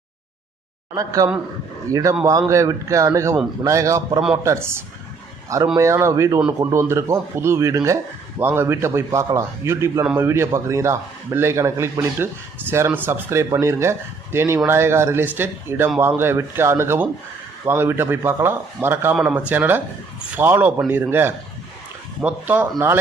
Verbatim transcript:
வணக்கம். இடம் வாங்க விற்க அணுகவும் விநாயகா ப்ரமோட்டர்ஸ். அருமையான வீடு ஒன்று கொண்டு வந்திருக்கோம். புது வீடுங்க. வாங்க வீட்டை போய் பார்க்கலாம். யூடியூப்பில் நம்ம வீடியோ பார்க்குறீங்களா? பெல் ஐக்கானை கிளிக் பண்ணிவிட்டு சேரன் சப்ஸ்கிரைப் பண்ணிடுங்க. Theni Vinayaka real estate. இடம் வாங்க விற்க அணுகவும். வாங்க வீட்டை போய் பார்க்கலாம். மறக்காமல் நம்ம சேனலை ஃபாலோ பண்ணிடுங்க. மொத்தம் நாளை